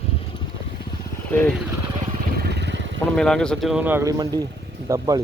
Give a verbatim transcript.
ਤੇ ਹੁਣ ਮਿਲਾਂਗੇ ਸੱਜਣੋ ਤੁਹਾਨੂੰ ਅਗਲੀ ਮੰਡੀ ਡੱਬ ਵਾਲੀ।